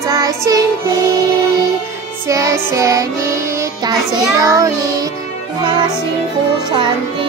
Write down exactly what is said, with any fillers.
在心底。谢谢你，感谢有你，把幸福传递。